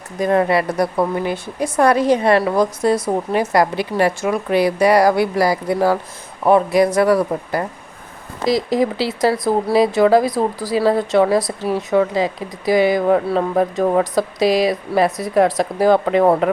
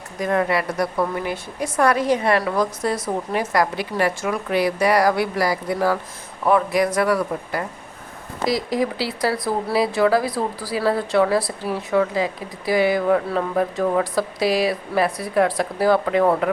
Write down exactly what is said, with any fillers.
ਦੇ ਨਾਲ ਰੈੱਡ ਦਾ ਕੰਬੀਨੇਸ਼ਨ। ਇਹ ਸਾਰੇ ਹੀ हैंडवर्क्स ਦੇ सूट ने। फैब्रिक नैचुरल क्रेप ਦਾ है। अभी ब्लैक ਦੇ ਨਾਲ ऑर्गेन्जा ਦਾ दुपट्टा है। ਤੇ ਇਹ ਬੁਟੀਕ ਸਟਾਈਲ सूट ने। ਜਿਹੜਾ ਵੀ सूट ਤੁਸੀਂ ਇਹਨਾਂ ਤੋਂ ਚਾਹੁੰਦੇ ਹੋ ਸਕਰੀਨਸ਼ਾਟ ਲੈ ਕੇ ਦਿੱਤੇ ਹੋਏ ਨੰਬਰ ਜੋ WhatsApp ਤੇ ਮੈਸੇਜ ਕਰ ਸਕਦੇ ਹੋ ਆਪਣੇ ਆਰਡਰ